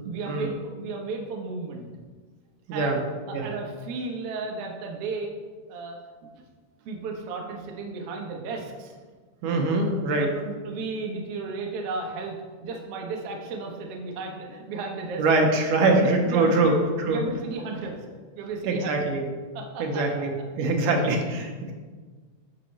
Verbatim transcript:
we are made Mm. we are made for movement, and Yeah, uh, and yeah. I feel uh, that the day uh, people started sitting behind the desks, Mm-hmm. Right. we deteriorated our health just by this action of sitting behind behind the desk. Right, right. we are True, we, true, we are true. basically hunters. We are basically hunters. Exactly. Exactly. Exactly.